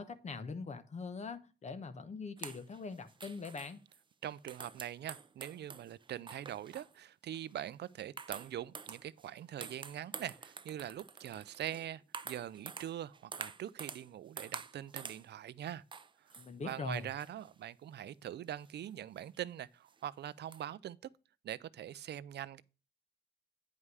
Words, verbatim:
Có cách nào linh hoạt hơn á để mà vẫn duy trì được thói quen đọc tin vậy bạn? Trong trường hợp này nha, nếu như mà lịch trình thay đổi đó, thì bạn có thể tận dụng những cái khoảng thời gian ngắn nè, như là lúc chờ xe, giờ nghỉ trưa hoặc là trước khi đi ngủ để đọc tin trên điện thoại nha. Mình biết Và ngoài rồi. ra đó, bạn cũng hãy thử đăng ký nhận bản tin nè, hoặc là thông báo tin tức để có thể xem nhanh